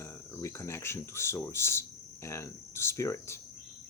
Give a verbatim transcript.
reconnection to source and to spirit.